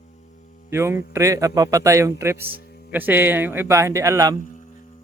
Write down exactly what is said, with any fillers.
yung tri, uh, papatay yung trips. Kasi yung iba hindi alam